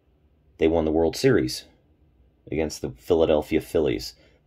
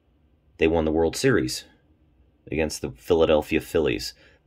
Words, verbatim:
They won the World Series against the Philadelphia Phillies.